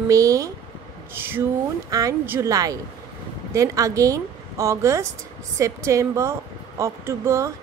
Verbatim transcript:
May, June and July. Then again August, September, October,